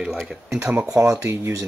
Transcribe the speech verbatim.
like it. In terms of quality, using